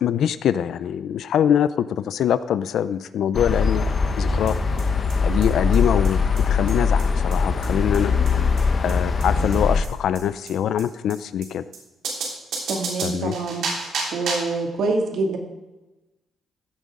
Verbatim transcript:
ما تجيش كده يعني مش حابب إن أنا أدخل في تفاصيل أكتر بسبب في الموضوع لإن ذكراه قدي قديمة وبتخلّيني أزعل بصراحة، بتخلّيني إن أنا آآ عارفة اللي هو أشفق على نفسي، هو أنا عملت في نفسي ليه كده؟ فاهماك فاهماني؟ طبعًا، وكويس جدًا.